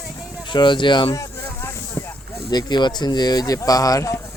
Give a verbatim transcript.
সরঞ্জাম দেখতে পাচ্ছেন যে ওই যে পাহাড়